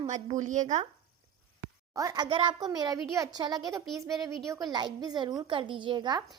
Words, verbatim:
मत भूलिएगा। और अगर आपको मेरा वीडियो अच्छा लगे तो प्लीज़ मेरे वीडियो को लाइक भी ज़रूर कर दीजिएगा।